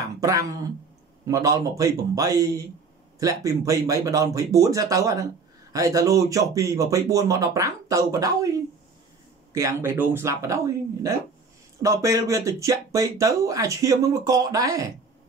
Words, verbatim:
pram mà đòn một phi bầm bay lẹ pìm phi mấy mà đòn phi bốn sẽ tao anh hay ta lô cho pì mà phi buôn mà đòn pram tàu vào đâu kèng bể đồn slap vào đâu đấy đòn pê việt từ chạy pê tấu ai chia mới có đấy